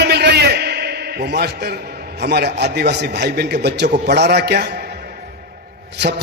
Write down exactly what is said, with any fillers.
मिल रही है। वो मास्टर हमारे आदिवासी भाई बहन के बच्चों को पढ़ा रहा क्या? सब